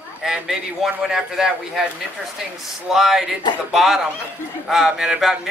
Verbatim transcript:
and maybe one win after that, we had an interesting slide into the bottom, um, and about